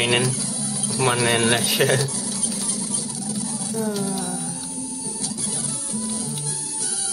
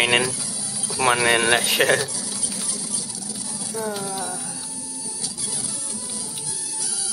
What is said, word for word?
Mainan Manen na siya. Ah.